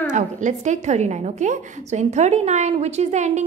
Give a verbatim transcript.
Okay, let's take thirty-nine. Okay, so in thirty-nine, which is the ending